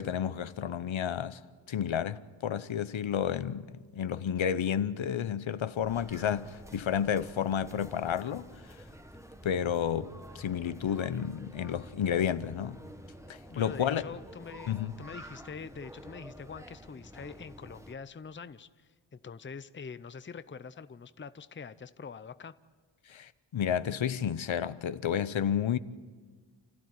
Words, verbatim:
Tenemos gastronomías similares, por así decirlo, en, en los ingredientes, en cierta forma, quizás diferente forma de prepararlo, pero similitud en, en los ingredientes, ¿no? Bueno, Lo de cual... hecho, tú me, uh-huh. tú me dijiste, de hecho, tú me dijiste, Juan, que estuviste en Colombia hace unos años. Entonces, eh, no sé si recuerdas algunos platos que hayas probado acá. Mira, te soy sincero, te, te voy a ser muy